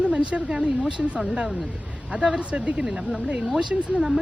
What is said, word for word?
മനുഷ്യർക്കാണ് emotions ഉണ്ടാവുന്നത്, അത് അവർ ശ്രദ്ധിക്കുന്നില്ല. അപ്പം നമ്മുടെ ഇമോഷൻസിന് നമ്മൾ